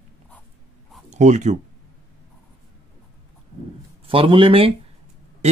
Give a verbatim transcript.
Whole cube. फॉर्मूले में